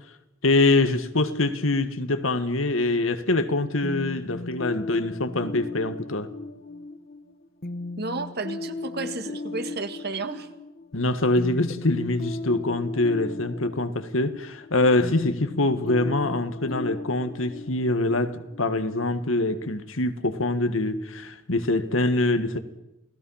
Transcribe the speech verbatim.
Et je suppose que tu, tu ne t'es pas ennuyé. Et est-ce que les contes euh, d'Afrique là ne te- ne sont pas un peu effrayants pour toi? Non, pas du tout. Pourquoi il, se- pourquoi il serait effrayant? Non, ça veut dire que tu te limites juste aux comptes, euh, les simples comptes, parce que euh, si c'est qu'il faut vraiment entrer dans les comptes qui relatent, par exemple, les cultures profondes de, de certaines, de,